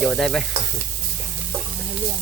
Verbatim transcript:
โยได้ไหม